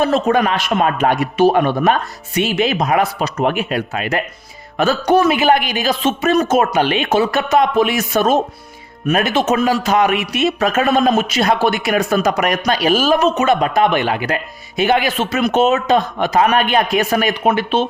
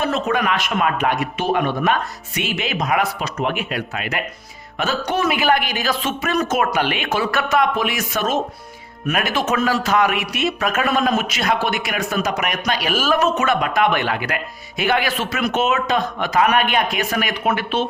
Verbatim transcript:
ಕೂಡ ನಾಶ ಮಾಡಲಾಗಿತ್ತು ಅನ್ನೋದನ್ನ ಸಿಬಿಐ ಬಹಳ ಸ್ಪಷ್ಟವಾಗಿ ಹೇಳ್ತಾ ಇದೆ. ಅದಕ್ಕೂ ಮಿಗಿಲಾಗಿ ಇದೀಗ ಸುಪ್ರೀಂ ಕೋರ್ಟ್ನಲ್ಲಿ ಕೋಲ್ಕತ್ತಾ ಪೊಲೀಸರು ನಡೆದುಕೊಂಡಂತಹ ರೀತಿ, ಪ್ರಕರಣವನ್ನು ಮುಚ್ಚಿ ಹಾಕೋದಿಕ್ಕೆ ನಡೆಸಿದಂಥ ಪ್ರಯತ್ನ ಎಲ್ಲವೂ ಕೂಡ ಬಟಾ ಬಯಲಾಗಿದೆ. ಹೀಗಾಗಿ ಸುಪ್ರೀಂ ಕೋರ್ಟ್ ತಾನಾಗಿ ಆ ಕೇಸನ್ನು ಎತ್ಕೊಂಡಿತ್ತು.